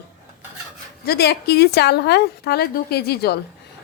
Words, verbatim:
যদি এক কেজি চাল হয় তাহলে দু কেজি জল।